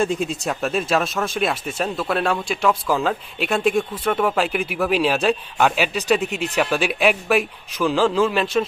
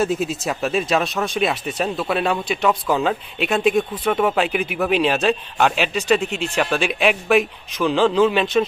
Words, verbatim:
দেখে দিচ্ছি আপনাদের, যারা সরাসরি আসতে চান দোকানের নাম হচ্ছে টপস কর্নার। এখান থেকে খুচরা অথবা পাইকারি দুইভাবেই নেওয়া যায়। আর অ্যাড্রেসটা দেখিয়ে দিচ্ছি আপনাদের, এক বাই শূন্য নূর ম্যানশন